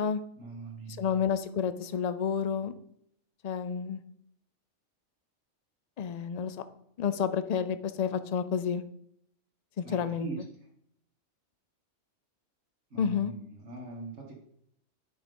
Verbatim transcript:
No, Mamma ci mia. sono meno sicurezze sul lavoro, cioè, mhmm eh, non lo so. Non so perché le persone facciano così, Ma è sinceramente. triste. Mamma Mh-mh. mia, eh infatti